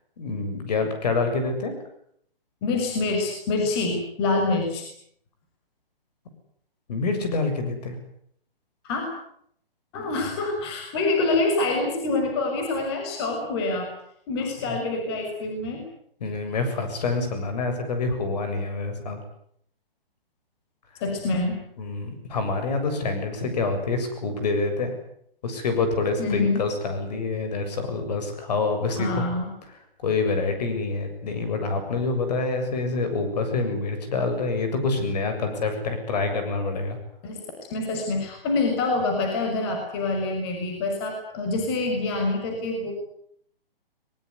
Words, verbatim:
हम्म, क्या क्या डाल के देते हैं? मिर्च मिर्च मिर्ची, लाल मिर्च। मिर्च डाल के देते हैं? हाँ हाँ। भाई मेरे को लगा साइलेंस क्यों है, मेरे को अभी समझ आया, शॉक हुए आप, मिर्च डाल के देते हैं आइसक्रीम में। नहीं, मैं फर्स्ट टाइम सुना ना, ऐसा कभी हुआ नहीं है मेरे साथ। सच में। हम्म, हमारे यहाँ तो स्टैंडर्ड से क्या होती है, स्कूप दे देते हैं, उसके ऊपर थोड़े हम्म। स्प्रिंकल्स डाल दिए, दैट्स ऑल, बस खाओ आप इसी को। हाँ। कोई वैरायटी नहीं है इतनी, बट आपने जो बताया ऐसे ऐसे ऊपर से मिर्च डाल रहे हैं, ये तो कुछ नया कंसेप्ट है, ट्राई करना पड़ेगा। अरे सच में सच में, और मिलता होगा पता है उधर आपके वाले में भी, बस आप जैसे ज्ञानी करके